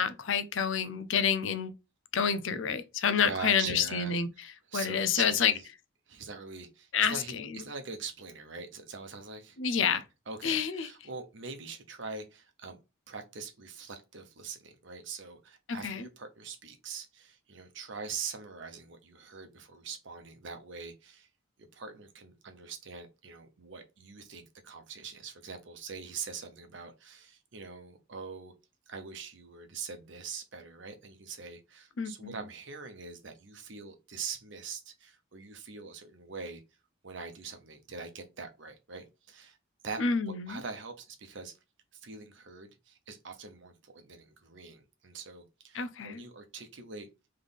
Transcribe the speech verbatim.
not quite going getting in going through right. So I'm not quite Gotcha. understanding what it So is. So so it's like he he's not really it's not he he's asking. not a good explainer, right? Is is that what it sounds like? Yeah. Okay. Well, maybe you should try um, practice reflective listening, right? So after Okay. your partner speaks, you know, try summarizing what you heard before responding. That way, your partner can understand, you know, what you think the conversation is. For example, say he says something about, you know, oh, I wish you would have said this better, right? Then you can say, so what I'm Mhm. hearing is that you feel dismissed or you feel a certain way when I do something. Did I get that right? Right? That what how Mhm. that helps is because feeling heard is often more important than agreeing. And so when Okay. you articulate